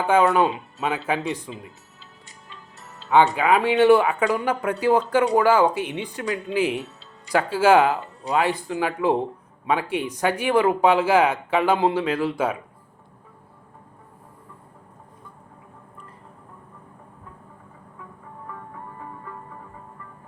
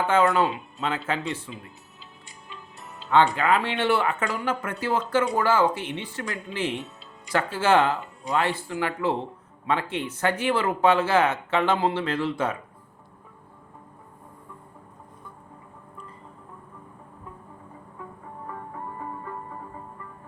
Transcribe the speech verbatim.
వాతావరణం మనకు కనిపిస్తుంది. ఆ గ్రామీణులు అక్కడ ఉన్న ప్రతి ఒక్కరు కూడా ఒక ఇన్స్ట్రుమెంట్ని చక్కగా వాయిస్తున్నట్లు మనకి సజీవ రూపాలుగా కళ్ళ ముందు మెదులుతారు.